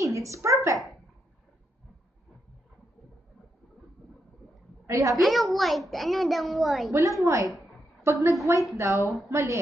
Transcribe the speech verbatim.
It's perfect. Are you happy? Ano white? Ano dang white? Walang white. Pag nag-white daw, mali.